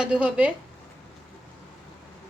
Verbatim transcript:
সুস্বাদু হবে।